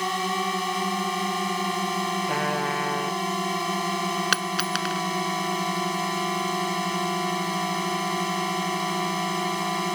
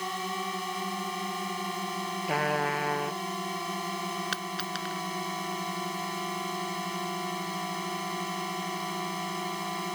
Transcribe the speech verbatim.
(no speech)